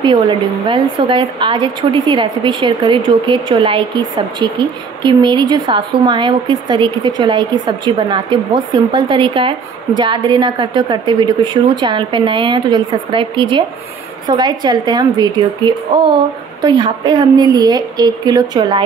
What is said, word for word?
भी all are doing well. So guys आज एक छोटी सी रेसिपी शेयर करी जो कि चौलाई की सब्जी की, कि मेरी जो सासू माँ है वो किस तरीके से चौलाई की सब्जी बनाते हैं। बहुत सिंपल तरीका है, ज़्यादा देरी ना करते हो करते वीडियो को शुरू। चैनल पे नए हैं तो जल्दी सब्सक्राइब कीजिए। सो गाइस चलते हैं हम वीडियो की ओर। तो यहाँ पे हमने लिए एक किलो चौलाई।